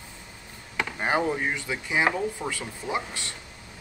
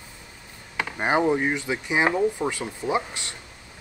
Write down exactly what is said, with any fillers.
Now we'll use the candle for some flux.